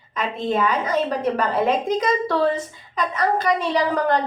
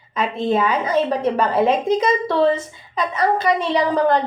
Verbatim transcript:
At iyan ang iba't ibang electrical tools at ang kanilang mga